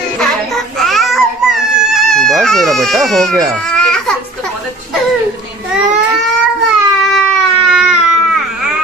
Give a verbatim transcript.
बस मेरा बेटा हो गया।